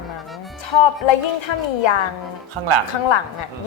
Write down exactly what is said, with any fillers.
ชอบและยิ่งถ้ามียางข้างหลังข้างหลังอ่ะ